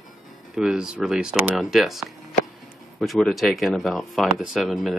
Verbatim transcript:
it was released only on disc, which would have taken about five to seven minutes.